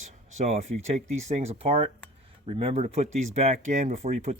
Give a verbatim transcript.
So if you take these things apart, remember to put these back in before you put the